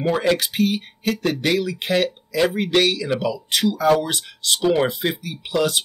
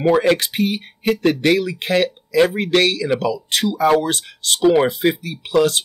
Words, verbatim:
more X P, hit the daily cap every day in about two hours, scoring fifty plus